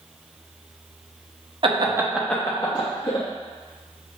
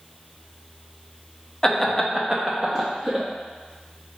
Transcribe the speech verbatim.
(no speech)